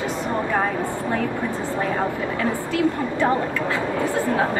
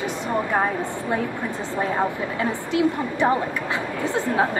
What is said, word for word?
Just saw a guy in a slave Princess Leia outfit and a steampunk Dalek. This is nothing.